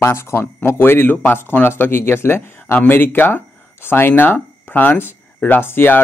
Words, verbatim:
পাঁচখন মই কৈ দিলো পাঁচখন ৰাষ্ট্ৰ কি কি আছিল আমেৰিকা চাইনা ফ্ৰান্স ৰাছিয়া